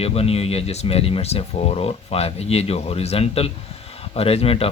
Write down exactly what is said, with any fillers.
ये बनी हुई है जिसमें एलिमेंट्स हैं फोर और फाइव। ये जो हॉरिजॉन्टल अरेंजमेंट ऑफ